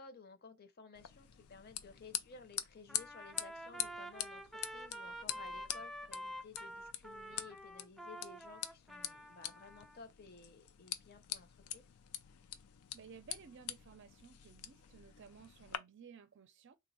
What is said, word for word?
ou encore des formations qui permettent de réduire les préjugés sur les actions, notamment en entreprise ou encore à l'école, pour éviter de discriminer et pénaliser des gens qui sont bah, vraiment top et, et bien pour l'entreprise? Bah, il y a bel et bien des formations qui existent, notamment sur les biais inconscients.